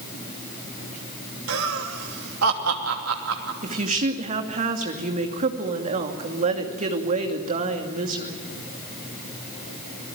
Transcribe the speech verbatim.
If you shoot haphazard, you may cripple an elk and let it get away to die in misery.